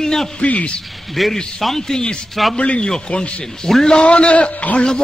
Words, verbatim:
Inner peace, there is something is troubling your conscience. உள்ளான